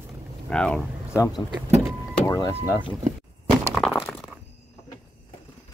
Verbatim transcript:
I don't know, something, more or less nothing.